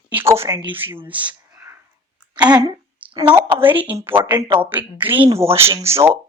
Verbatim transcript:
eco-friendly fuels. And now a very important topic, greenwashing. So